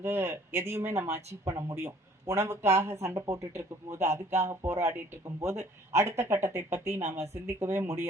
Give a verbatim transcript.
எதையுமே நம்ம அச்சீவ் பண்ண முடியும். உணவுக்காக சண்டை போட்டுட்டு இருக்கும் போது, அதுக்காக போராடிட்டு இருக்கும் போது அடுத்த கட்டத்தை பத்தி நாம சிந்திக்கவே முடியாது.